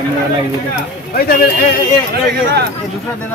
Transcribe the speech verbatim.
live